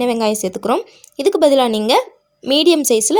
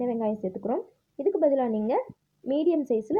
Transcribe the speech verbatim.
வெங்காயம் சேர்த்துக்கிறோம். இதுக்கு பதிலாக நீங்கள் மீடியம் சைஸில்